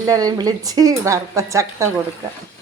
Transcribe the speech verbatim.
എല്ലാവരെയും വിളിച്ച് വാർത്ത ചക്ക കൊടുക്കാം.